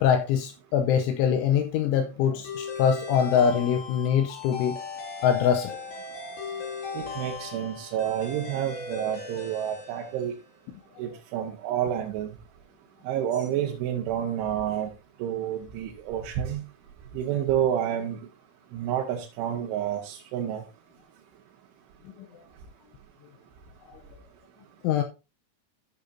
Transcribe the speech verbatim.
practice. Uh, basically, anything that puts stress on the relief needs to be addressed. It makes sense. Uh, you have uh, to uh, tackle it from all angles. I've always been drawn uh, to the ocean, even though I'm not a strong uh, swimmer. Mm,